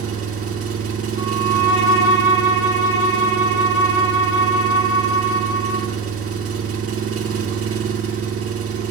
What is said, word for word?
(no speech)